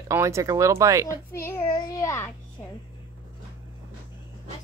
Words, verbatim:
Only take a little bite. What's your reaction?